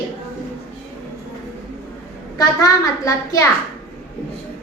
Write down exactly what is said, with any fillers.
कथा मतलब क्या?